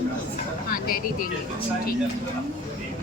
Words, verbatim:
हाँ तहरी देंगे, ठीक है।